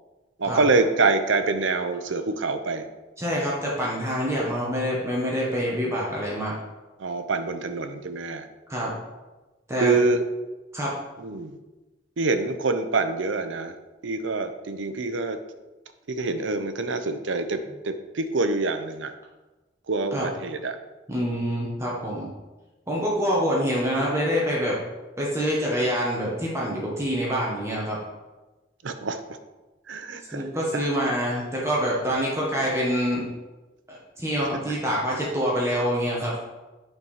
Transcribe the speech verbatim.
อ๋อก็เลยกลายกลายเป็นแนวเสือภูเขาไปใช่ครับแต่ปั่นทางเรียบเราไม่ได้ไม่ไม่ได้ไปวิบากอะไรมากอ๋อปั่นบนถนนใช่ไหมครับแต่คือครับอืมพี่เห็นคนปั่นเยอะนะพี่ก็จริงๆพี่ก็พี่ก็เห็นเออมันก็น่าสนใจแต่แต่พี่กลัวอยู่อย่างหนึ่งอ่ะกลัวอุบัครับติเหตุอ่ะอืมครับผมผมก็กลัวอุบัติเหตุเหมือนกันนะไม่ได้ไปแบบไปซื้อจักรยานแบบที่ปั่นอยู่กับที่ในบ้านอย่างเงี้ยครับ ซื้อก็ซื้อมาแต่ก็แบบตอนนี้ก็กลายเป็นที่ที่ตากผ้าเช็ดตัวไปแล้วอย่างเงี้ยครับ